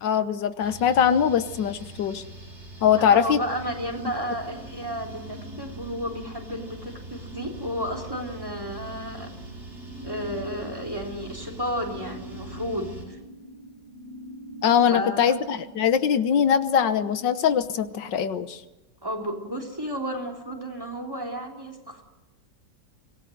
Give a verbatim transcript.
اه بالظبط، انا سمعت عنه بس ما شفتوش. هو لا هو تعرفي. بقى مليان بقى، هي ديتكتيف وهو بيحب الديتكتيف دي، وهو اصلا آه، آه، يعني الشيطان يعني المفروض. اه ف انا كنت عايزه عايزاكي تديني نبذه عن المسلسل بس ما تحرقيهوش. آه، ب- بصي هو المفروض ان هو يعني استغفر